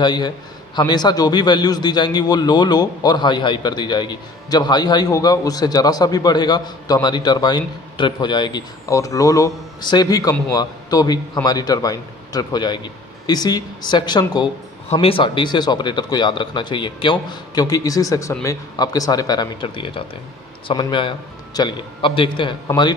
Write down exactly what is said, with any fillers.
High है, हमेशा जो भी वैल्यूज़ दी जाएंगी वो लो लो और हाई हाई पर दी जाएगी। जब हाई हाई होगा उससे ज़रा सा भी बढ़ेगा तो हमारी टरबाइन ट्रिप हो जाएगी, और लो लो से भी कम हुआ तो भी हमारी टरबाइन ट्रिप हो जाएगी। इसी सेक्शन को हमेशा डी सी एस ऑपरेटर को याद रखना चाहिए। क्यों? क्योंकि इसी सेक्शन में आपके सारे पैरामीटर दिए जाते हैं। समझ में आया? चलिए अब देखते हैं हमारी